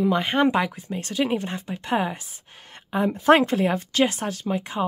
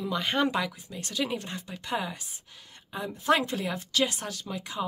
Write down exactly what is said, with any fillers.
my handbag with me, so I didn't even have my purse. Um, thankfully, I've just added my card